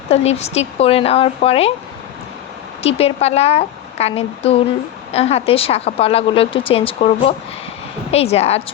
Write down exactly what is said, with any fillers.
তো লিপস্টিক পরে নেওয়ার পরে টিপের পালা, কানের দুল, হাতের শাখা পালাগুলো একটু চেঞ্জ করব। এই যা আর